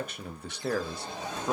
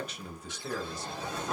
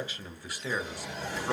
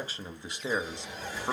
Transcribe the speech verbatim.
section of the stairs.